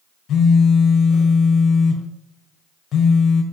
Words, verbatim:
(no speech)